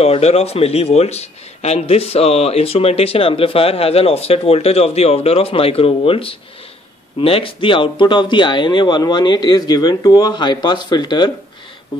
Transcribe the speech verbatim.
order of millivolts, and this uh, instrumentation amplifier has an offset voltage of the order of microvolts. Next, the output of the I N A one one eight is given to a high pass filter